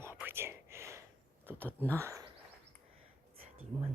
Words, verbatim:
Мабуть, тут одна. Це Діма.